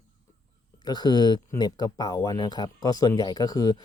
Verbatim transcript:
ก็คือเหน็บกระเป๋านะครับก็ส่วนใหญ่ก็คือ